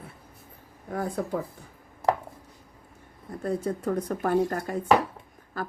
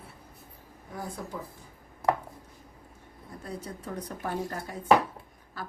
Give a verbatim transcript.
असं पडतं. आता याच्यात थोडंसं पाणी टाकायचं.